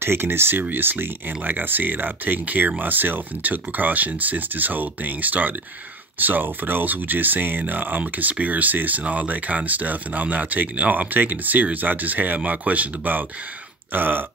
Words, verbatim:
taking it seriously. And like I said, I've taken care of myself and took precautions since this whole thing started. So for those who just saying uh, I'm a conspiracist and all that kind of stuff, and I'm not taking it, oh, I'm taking it serious. I just had my questions about uh,